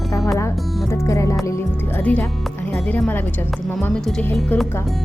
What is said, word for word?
आता मला मदत करायला आलेली होती अदिरा, आणि अदिरा मला विचारते, मम्मा मी तुझी हेल्प करू का?